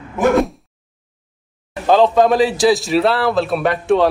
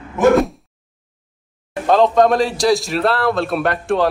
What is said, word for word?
Hello family, Jai Shri Ram. Welcome back to